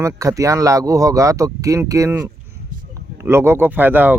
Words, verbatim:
में खतियान लागू होगा तो किन किन लोगों को फायदा होगा।